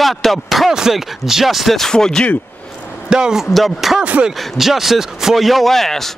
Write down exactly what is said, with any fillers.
got the perfect justice for you. The, the perfect justice for your ass.